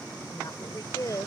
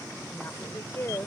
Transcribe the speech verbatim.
Not what we did.